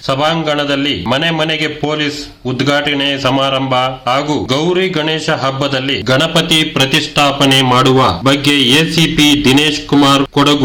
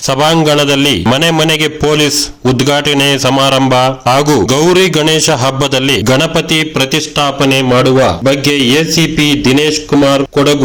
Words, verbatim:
ಸಭಾಂಗಣದಲ್ಲಿ ಮನೆ ಮನೆಗೆ ಪೊಲೀಸ್ ಉದ್ಘಾಟನೆ ಸಮಾರಂಭ ಹಾಗೂ ಗೌರಿ ಗಣೇಶ ಹಬ್ಬದಲ್ಲಿ ಗಣಪತಿ ಪ್ರತಿಷ್ಠಾಪನೆ ಮಾಡುವ ಬಗ್ಗೆ ಎಸಿಪಿ ದಿನೇಶ್ ಕುಮಾರ್ ಕೊಡಗು